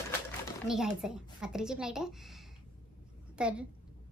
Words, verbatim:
निघायचं आहे, रात्रीची फ्लाईट आहे. तर